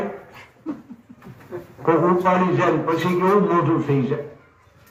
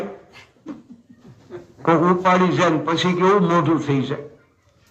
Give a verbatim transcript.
કોઈ ઉપાડી જાય પછી કેવું મોઢું થઈ જાય.